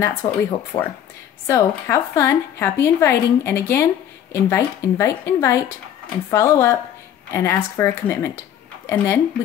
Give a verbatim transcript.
That's what we hope for. So have fun, happy inviting, and again, invite, invite, invite, and follow up and ask for a commitment. And then we